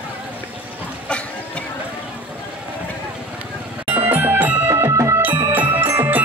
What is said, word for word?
(no speech)